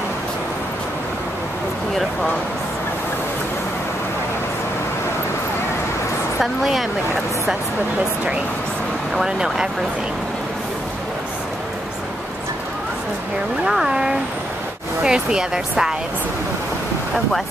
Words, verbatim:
It's beautiful. Suddenly I'm like obsessed with history. I want to know everything. So here we are. Here's the other side of West